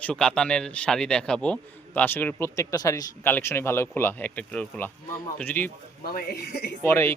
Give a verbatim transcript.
কিছু কাতানের শাড়ি দেখাবো, তো আশা করি প্রত্যেকটা শাড়ির কালেকশনই ভালো খোলা, একটা একটা খোলা। তো যদি পরে এই